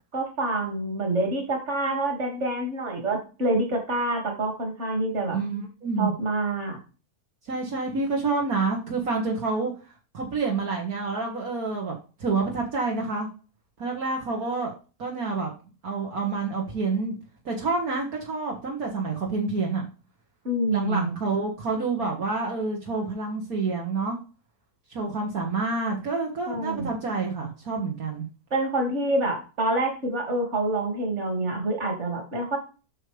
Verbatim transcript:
ก็ฟังเหมือน Lady Gaga ก็แดนแดนหน่อยก็ Lady Gaga แต่ก็ค่อนข้างที่จะแบอืบชอบมมากใช่ใช่พี่ก็ชอบนะคือฟังจนเขาเขาเปลี่ยนมาหลายแนวแล้วเราก็เออแบบถือว่าประทับใจนะคะเพราะแรกๆเขาก็ก็แนวแบบเอาเอามันเอาเพี้ยนแต่ชอบนะก็ชอบตั้งแต่สมัยเขาเพี้ยนเพียนอะอืหลังๆเขามเขาดูแบบว่าเออโชว์พลังเสียงเนาะโชว์ความสามารถก็ก็ใช่น่าประทับใจค่ะชอบเหมือนกันเป็นคนที่แบบตอนแรกคิดว่าเออเขาร้องเพลงแนวเนี้ยเฮ้ยอาจจะแบบไม่ค่อย